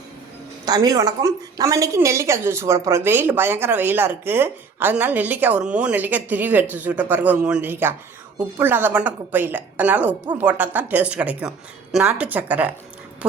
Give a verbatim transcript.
தமிழ் வணக்கம். நம்ம இன்றைக்கி நெல்லிக்காய் ஜூஸ் போட போகிறோம். வெயில் பயங்கர வெயிலாக இருக்குது, அதனால் நெல்லிக்காய் ஒரு மூணு நெல்லிக்காய் திருவி எடுத்து வச்சுக்கிட்ட பிறகு ஒரு மூணு நெல்லிக்காய் உப்பு இல்லாத பண்ண குப்பையில், அதனால் உப்பு போட்டால் தான் டேஸ்ட் கிடைக்கும். நாட்டு சக்கரை,